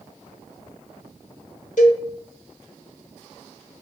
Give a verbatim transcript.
(no speech)